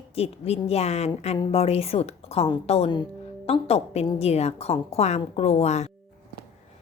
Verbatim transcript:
จิตวิญญาณอันบริสุทธิ์ของตนต้องตกเป็นเหยื่อของความกลัว